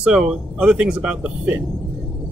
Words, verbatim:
So, other things about the fit.